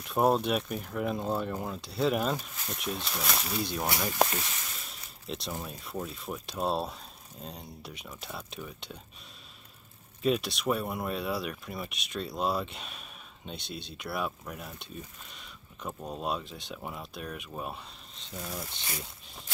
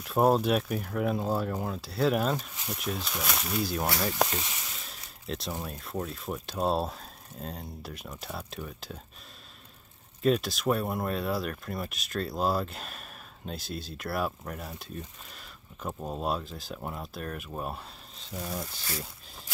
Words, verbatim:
followed exactly right on the log I wanted to hit on, which is well, an easy one, right? Because it's only forty foot tall and there's no top to it to get it to sway one way or the other. Pretty much a straight log. Nice easy drop right onto a couple of logs. I set one out there as well. So let's see.